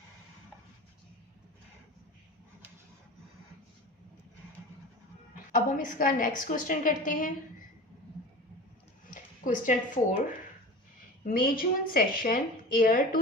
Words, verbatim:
अब हम इसका नेक्स्ट क्वेश्चन करते हैं। Question four, May June session air to